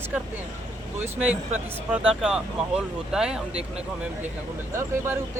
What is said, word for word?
करते हैं, तो इसमें एक प्रतिस्पर्धा का माहौल होता है, हम देखने को हमें देखने को मिलता है और कई बार होते